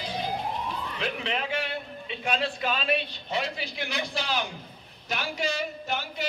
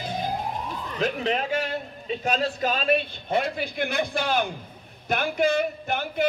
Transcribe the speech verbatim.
Wittenberge, ich kann es gar nicht häufig genug sagen. Danke, danke.